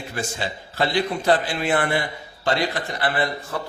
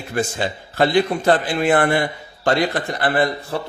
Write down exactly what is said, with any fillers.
نكبسها. خليكم تابعين ويانا طريقة العمل خطوة